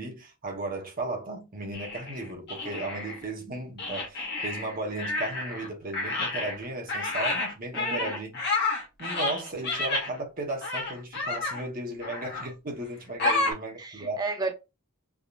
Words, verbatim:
Agora, te falar, tá? O menino é carnívoro, porque a mãe dele fez, um, é, fez uma bolinha de carne moída pra ele, bem temperadinha, né? Sem sal, mas bem temperadinha. Nossa, ele tirava cada pedação que a gente ficava assim, meu Deus, ele vai engasgar, meu Deus, a gente vai engasgar, ele vai engasgar. É, agora